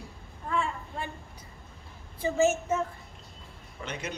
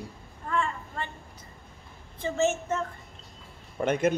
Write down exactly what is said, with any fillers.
हाँ, सुबह तक पढ़ाई कर